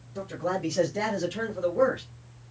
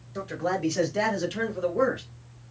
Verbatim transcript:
Doctor Gladby says Dad has a turn for the worse.